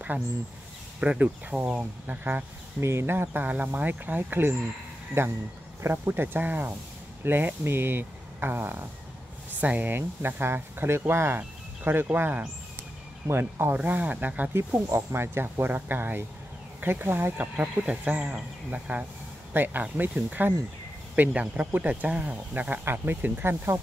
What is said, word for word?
พันธุ์ประดุจทองนะคะมีหน้าตาละไม้คล้ายคลึงดังพระพุทธเจ้าและมีแสงนะคะเขาเรียกว่าเขาเรียกว่าเหมือนออร่านะคะที่พุ่งออกมาจากวรกายคล้ายๆกับพระพุทธเจ้านะคะแต่อาจไม่ถึงขั้นเป็นดั่งพระพุทธเจ้านะคะอาจไม่ถึงขั้นเท่า